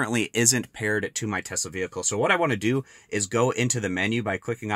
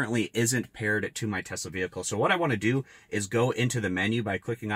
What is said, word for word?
currently isn't paired to my Tesla vehicle. So what I want to do is go into the menu by clicking